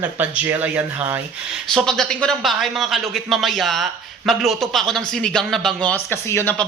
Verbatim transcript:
Nagpa-gel, ayan, hi. So pagdating ko ng bahay mga kalugit mamaya, magluto pa ako ng sinigang na bangos kasi yun ang